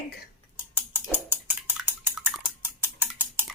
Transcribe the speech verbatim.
egg.